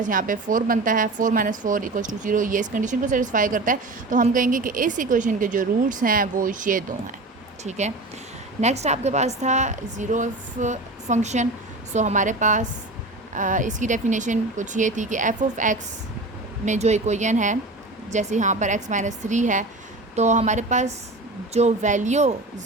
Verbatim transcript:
यहाँ पे फोर बनता है, four minus four equals to zero, ये इस कंडीशन को सेटिस्फाई करता है। तो हम कहेंगे कि इस इक्वेशन के जो रूट्स हैं वो ये दो हैं, ठीक है। नेक्स्ट आपके पास था ज़ीरो एफ फंक्शन। सो हमारे पास आ, इसकी डेफिनेशन कुछ ये थी कि एफ ऑफ एक्स में जो इक्वेशन है, जैसे यहाँ पर एक्स माइनस थ्री है, तो हमारे पास जो वैल्यू